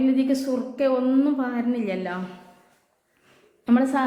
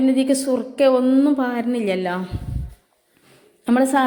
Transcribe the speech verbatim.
പിന്നെ ഇതിലേക്ക് സുർക്ക ഒന്നും പാരുന്നില്ലല്ലോ. നമ്മൾ